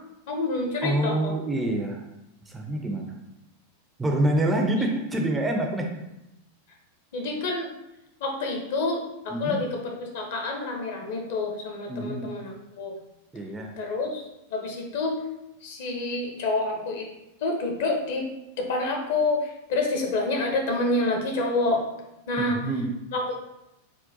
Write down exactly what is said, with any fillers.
Kamu belum cerita Oh kok. iya, misalnya gimana? Baru nanya lagi nih, jadi nggak enak nih. Jadi kan waktu itu aku lagi ke Mhm, perpustakaan rame-rame tuh sama mhm. temen-temen aku. Iya. Terus habis itu si cowok aku itu duduk di depan aku. Terus di sebelahnya ada temennya lagi cowok. Nah, Mhm. waktu